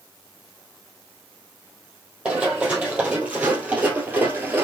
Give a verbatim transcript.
(no speech)